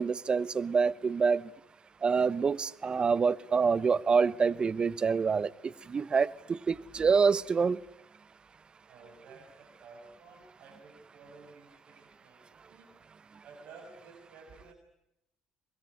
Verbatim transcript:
understand. So back to back uh, books are what are your all-time favorite genre? Like if you had to pick just one.